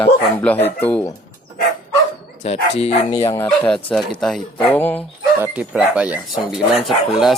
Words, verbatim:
Konbloh itu. Jadi ini yang ada aja kita hitung tadi berapa ya, sembilan, sebelas,